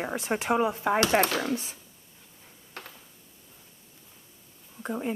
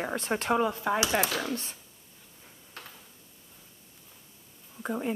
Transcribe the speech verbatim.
So a total of five bedrooms. We'll go in.